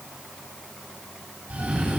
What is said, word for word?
(no speech)